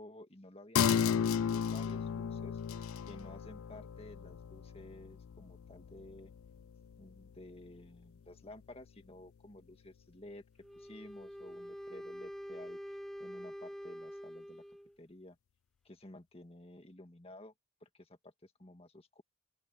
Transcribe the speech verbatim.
y no lo había varias luces que no hacen parte de las luces como tal de, de las lámparas, sino como luces L E D que pusimos o un letrero L E D que hay en una parte de las salas de la cafetería que se mantiene iluminado porque esa parte es como más oscura.